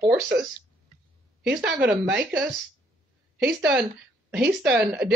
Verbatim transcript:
force us. He's not going to make us. He's done, he's done